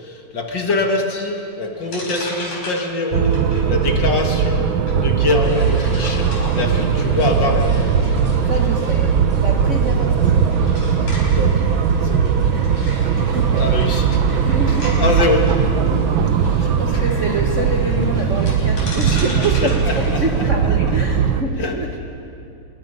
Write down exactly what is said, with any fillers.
La prise de la Bastille, la convocation des États généraux, la déclaration de guerre en Autriche, la fuite du roi à Varennes. La prise de la Bastille. On a réussi. un zéro. Je pense que c'est le seul événement d'avoir le quatre. Je sais pas si j'ai parlé.